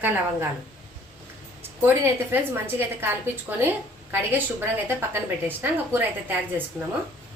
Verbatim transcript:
లవంగాలు కోడిని అయితే ఫ్రెండ్స్ మంచిగా అయితే కాల్పించుకొని కడిగే శుభ్రంగా అయితే పక్కన పెట్టేసిన ఇంకా కూర అయితే తయారు చేసుకున్నాము.